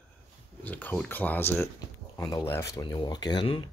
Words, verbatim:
There's a coat closet on the left when you walk in.